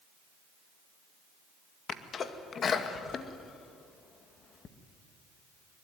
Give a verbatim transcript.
(no speech)